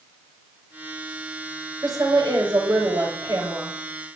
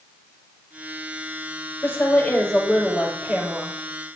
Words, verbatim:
Priscilla is a little like Pamela.